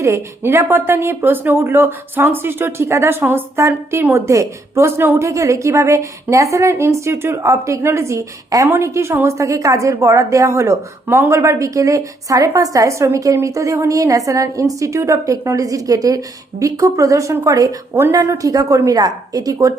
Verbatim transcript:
নিরাপত্তা নিয়ে প্রশ্ন উঠল সংশ্লিষ্ট ঠিকাদার সংস্থাটির মধ্যে। প্রশ্ন উঠে গেলে কিভাবে ন্যাশনাল ইনস্টিটিউট অব টেকনোলজি এমন একটি সংস্থাকে কাজের বরাদ দেওয়া হলো। মঙ্গলবার বিকেলে সাড়ে পাঁচটায় শ্রমিকের মৃতদেহ নিয়ে ন্যাশনাল ইনস্টিটিউট অব টেকনোলজির গেটের বিক্ষোভ প্রদর্শন করে অন্যান্য ঠিকাকর্মীরা। এটি